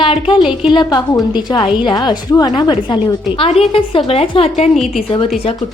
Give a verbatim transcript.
लाडक्या लेकीला पाहून तिच्या आईला अश्रू अनावर झाले होते. आर्याच्या सगळ्याच नात्यांनी तिचं व तिच्या